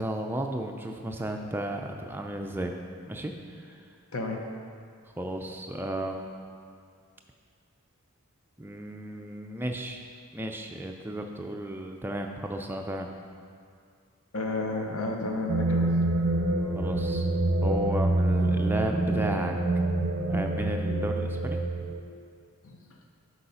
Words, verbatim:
على بعض ونشوف مثلا انت هتبقى عامل ازاي. ماشي تمام. خلاص آه. مم، ماشي ماشي تقدر تقول تمام. خلاص انا تمام. آه، أنا تمام أنا كده. خلاص. هو من اللاعب بتاعك آه، من الدوري الاسباني؟